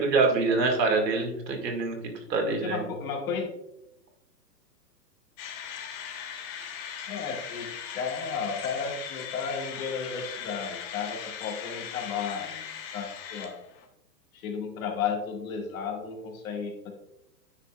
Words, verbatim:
Eu já vi, né, cara dele. Tô entendendo o que tu tá Você dizendo. maconha? maconha? É, o cara, não, o cara, o cara é de universidade, o cara tá faltando no trabalho, tá, sei lá, chega no trabalho todo lesado, não consegue